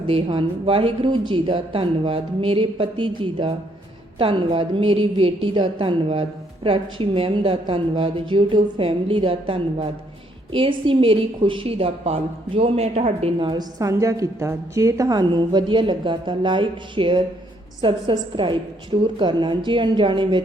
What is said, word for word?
ਦੇ ਹਨ। ਵਾਹਿਗੁਰੂ ਜੀ ਦਾ ਧੰਨਵਾਦ, ਮੇਰੇ ਪਤੀ ਜੀ ਦਾ ਧੰਨਵਾਦ, ਮੇਰੀ ਬੇਟੀ ਦਾ ਧੰਨਵਾਦ, ਪ੍ਰਾਚੀ ਮੈਮ ਦਾ ਧੰਨਵਾਦ, YouTube ਫੈਮਿਲੀ ਦਾ ਧੰਨਵਾਦ। ਇਹ ਸੀ ਮੇਰੀ ਖੁਸ਼ੀ ਦਾ ਪਲ ਜੋ ਮੈਂ ਤੁਹਾਡੇ ਨਾਲ ਸਾਂਝਾ ਕੀਤਾ। ਜੇ ਤੁਹਾਨੂੰ ਵਧੀਆ ਲੱਗਾ ਤਾਂ ਲਾਈਕ, ਸ਼ੇਅਰ, ਸਬਸਕ੍ਰਾਈਬ ਜ਼ਰੂਰ ਕਰਨਾ। ਜੇ ਅਣਜਾਣੇ ਵਿੱਚ